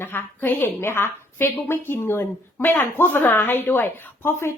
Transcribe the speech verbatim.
นะคะเคยเห็นไหมคะ Facebook ไม่กินเงินไม่รันโฆษณาให้ด้วยเพราะ